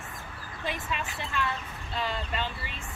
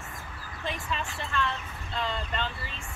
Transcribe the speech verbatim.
place has to have uh, boundaries